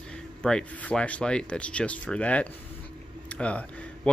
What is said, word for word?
bright flashlight that's just for that. Uh,